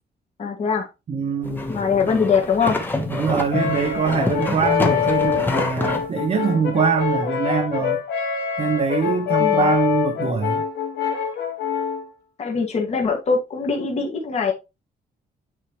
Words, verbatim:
À thế à? Ừ. Mà đẹp hơn thì đẹp đúng không? Đúng rồi, bên đấy có Hải Vân Quan một trong những đệ nhất hùng quan ở Việt Nam rồi, nên đấy tham quan một buổi. Tại vì chuyến này bọn tôi cũng đi đi ít ngày,